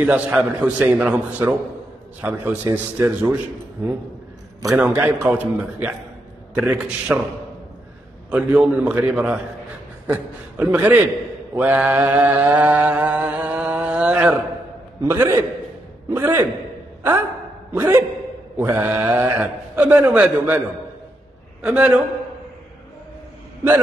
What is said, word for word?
الى اصحاب الحسين راهم خسروا، اصحاب الحسين ستة لزوج، بغيناهم كاع يبقاو تماك كاع تركت الشر. اليوم المغرب راه المغرب واعر، المغرب المغرب اه المغرب واعر. مالو مالو مالو مالو